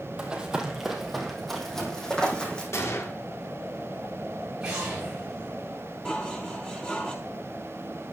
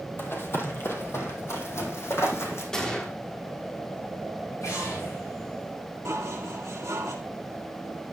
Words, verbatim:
(no speech)